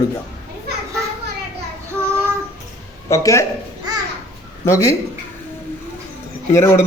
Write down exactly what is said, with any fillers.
okay നോക്കി ഇങ്ങനെ കൊടു